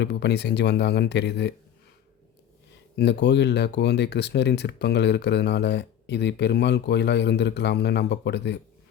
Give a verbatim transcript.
பணி செஞ்சு வந்தாங்கன்னு தெரியுது. இந்த கோயிலில் குழந்தை கிருஷ்ணரின் சிற்பங்கள் இருக்கிறதுனால இது பெருமாள் கோயிலாக இருந்திருக்கலாம்னு நம்பப்படுது.